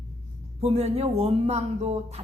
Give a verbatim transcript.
보면요, 원망도